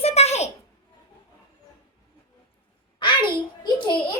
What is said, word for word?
दिसत आहे आणि इथे